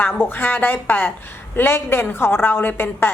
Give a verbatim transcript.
สามบวกห้าได้แปดเลขเด่นของเราเลยเป็นแปด